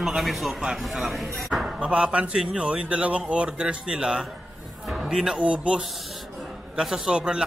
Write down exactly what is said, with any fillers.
Kami so far, masarap. Mapapansin nyo, yung dalawang orders nila hindi na ubos kasi sobrang